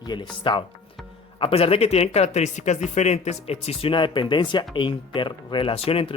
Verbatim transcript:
y el Estado. A pesar de que tienen características diferentes, existe una dependencia e interrelación entre